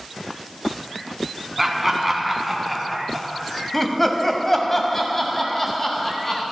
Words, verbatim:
(no speech)